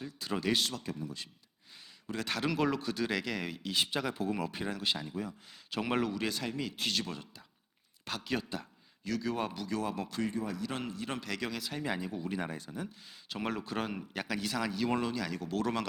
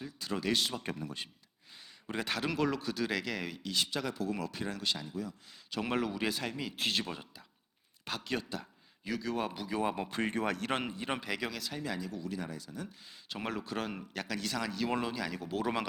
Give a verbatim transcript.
드러낼 수밖에 없는 것입니다. 우리가 다른 걸로 그들에게 이 십자가의 복음을 어필하는 것이 아니고요, 정말로 우리의 삶이 뒤집어졌다, 바뀌었다, 유교와 무교와 뭐 불교와 이런 이런 배경의 삶이 아니고, 우리나라에서는 정말로 그런 약간 이상한 이원론이 아니고 모로만